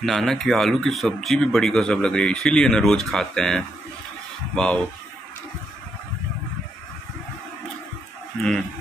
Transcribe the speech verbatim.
नाना की आलू की सब्जी भी बड़ी गजब लग रही है, इसीलिए ना रोज खाते हैं। वाह। हम्म